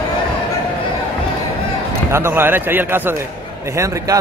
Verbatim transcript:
Dando claridad ahí el caso de, de Henry Castro.